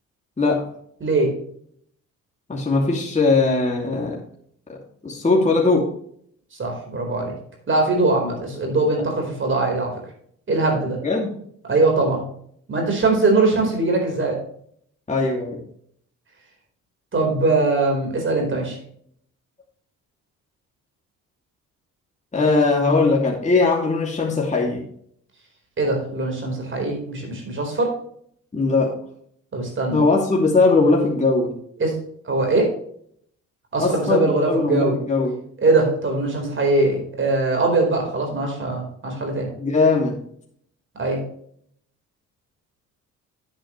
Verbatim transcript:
لا. ليه؟ عشان ما فيش آه، صوت ولا ضوء. صح، برافو عليك. لا، في ضوء عامة، الضوء بينتقل في الفضاء عادي على فكرة. ايه الهبد ده؟ بجد؟ ايوه طبعا. ما انت الشمس، نور الشمس بيجي لك ازاي؟ ايوه. طب آم، اسأل انت ماشي. آه هقول لك انا ايه يا عم لون الشمس الحقيقي. ايه ده لون الشمس الحقيقي؟ مش مش مش اصفر؟ لا. طب استنى. هو اصفر بسبب الغلاف الجوي. اس... هو ايه؟ اصفر اصفر بسبب الغلاف بسبب الغلاف الجوي. الجوي. ايه ده؟ طب لون الشمس الحقيقي ايه؟ آه ابيض بقى، خلاص معاش معاش حل تاني. جامد. اي.